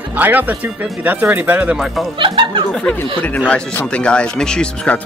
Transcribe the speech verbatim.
I got the two fifty. That's already better than my phone. I'm gonna go freaking put it in rice or something, guys. Make sure you subscribe to